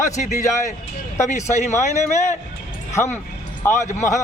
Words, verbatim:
फांसी दी जाए, तभी सही मायने में हम आज महा